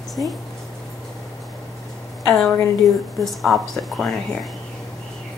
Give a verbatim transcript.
See? And then we're going to do this opposite corner here.